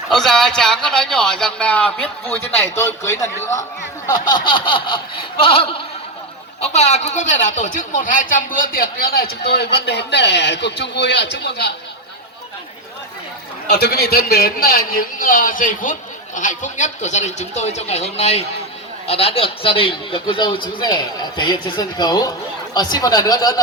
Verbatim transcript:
Ông già Tráng có nói nhỏ rằng là biết vui thế này tôi cưới lần nữa. Vâng, ông bà cũng có thể là tổ chức một hai trăm bữa tiệc nữa này, chúng tôi vẫn đến để cùng chung vui ạ. Chúc mừng ạ. À, thưa quý vị thân mến, là những uh, giây phút hạnh phúc nhất của gia đình chúng tôi trong ngày hôm nay uh, đã được gia đình, được cô dâu chú rể uh, thể hiện trên sân khấu. Uh, xin một lần nữa đỡ